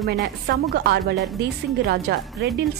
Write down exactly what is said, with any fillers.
என சமூக ஆர்வலர் தீசிங்கு ராஜா ரெட்டில்ஸ்